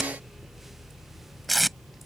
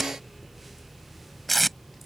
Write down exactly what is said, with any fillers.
(no speech)